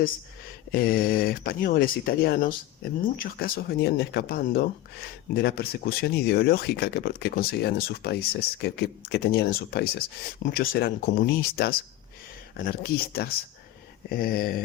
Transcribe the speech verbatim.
eh, españoles, italianos, en muchos casos venían escapando de la persecución ideológica que, que conseguían en sus países, que, que, que tenían en sus países. Muchos eran comunistas, anarquistas, eh,